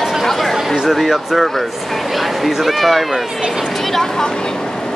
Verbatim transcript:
These are the observers. These are the timers.